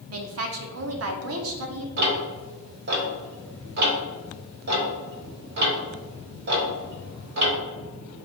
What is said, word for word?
Manufactured only by Blanche W.